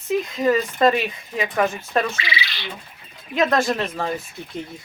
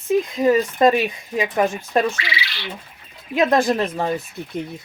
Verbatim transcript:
Всіх старих, як кажуть, старушенців, я навіть не знаю, скільки їх.